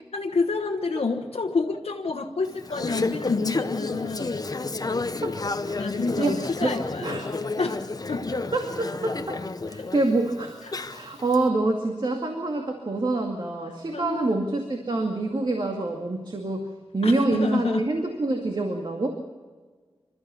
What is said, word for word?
아니 그 사람들은 엄청 고급 정보 갖고 있을 거 아니야. 是 우리는 这样 모르잖아. 这他想了一条，然后就되게 뭐, 아, 너 진짜 상상을 딱 벗어난다. 시간을 멈출 수 있다면 미국에 가서 멈추고 유명 인사들이 핸드폰을 뒤져본다고?